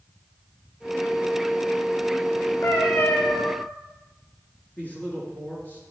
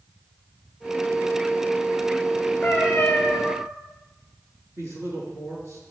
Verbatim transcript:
These little forks